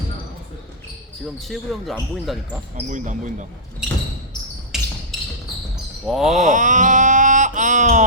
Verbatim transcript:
지금 칠구 형들 안 보인다니까? 안 보인다 안 보인다. 와. 아, 아.